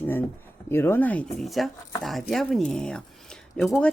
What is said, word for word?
이런 아이들이죠. 나비아분이에요. 요거